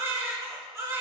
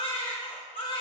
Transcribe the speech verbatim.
(no speech)